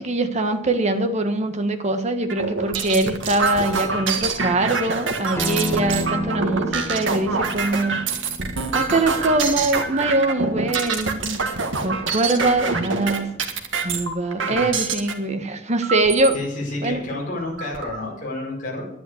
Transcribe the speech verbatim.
que ya estaban peleando por un montón de cosas. Yo creo que porque él estaba ya con otro cargo, ahí ella canta una música y le dice como I gotta go my, my own way. But what about us? About everything. No sé, yo... Sí, sí, sí, bueno. que, que van como en un carro, ¿no? Que van en un carro.